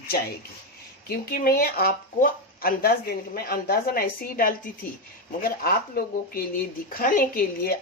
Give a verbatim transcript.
जाएगी, क्योंकि मैं आपको अंदाज देने के मैं अंदाजन ऐसे ही डालती थी, मगर आप लोगों के लिए दिखाने के लिए